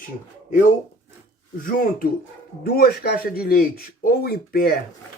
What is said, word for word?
eu junto duas caixas de leite ou em pé